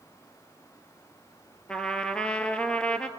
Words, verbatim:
(no speech)